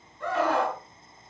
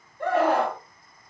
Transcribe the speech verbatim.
(no speech)